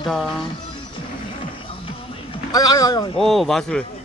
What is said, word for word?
자. 아유, 아유, 아유. 오, 마술.